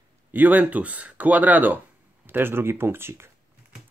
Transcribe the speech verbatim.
Juventus, Cuadrado, też drugi punkcik.